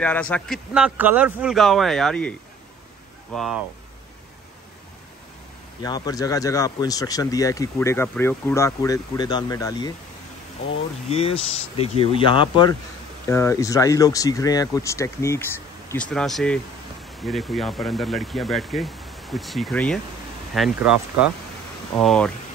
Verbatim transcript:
प्यारा सा, कितना कलरफुल गांव है यार ये, वाह। यहाँ पर जगह जगह आपको इंस्ट्रक्शन दिया है कि कूड़े का प्रयोग, कूड़ा कूड़े कूड़ेदान में डालिए। और ये देखिए यहाँ पर इजरायली लोग सीख रहे हैं कुछ टेक्निक्स किस तरह से। ये देखो यहाँ पर अंदर लड़कियाँ बैठ के कुछ सीख रही हैं हैंडक्राफ्ट का। और